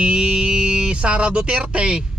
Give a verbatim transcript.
Sara Duterte